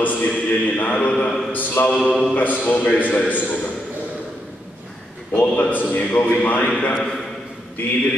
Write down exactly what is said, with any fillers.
osvjetljenje naroda, slavu Duha svoga i Zverskoga. Otac njegov i majka divili